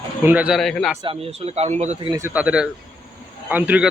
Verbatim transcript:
Honda যারা এখানে আছে, আমি আসলে কারণ বাজার থেকে নিয়েছি, তাদের আন্তরিকতা